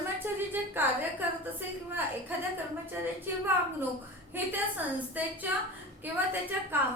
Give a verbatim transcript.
कर्मचारी जे कार्य करत असेल किंवा एखाद्या कर्मचाऱ्याची वागणूक हे त्या संस्थेच्या किंवा त्याच्या काम